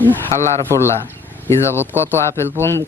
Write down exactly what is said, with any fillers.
আল্লাহর পড়লা এই যাবৎ কত আপেল